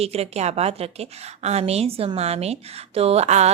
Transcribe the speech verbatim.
ठीक रखे, आबाद रखे। आमीन सुम्मा आमीन। तो आ